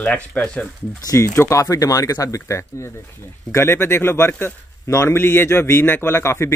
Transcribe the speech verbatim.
Black special जी, जो काफी demand के साथ बिकता है। ये देखिए गले पे देख लो वर्क, नॉर्मली ये जो है वी नेक वाला काफी